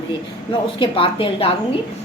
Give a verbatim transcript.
मैं उसके बाद तेल डालूंगी